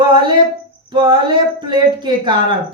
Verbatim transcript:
पहले पहले प्लेट के कारण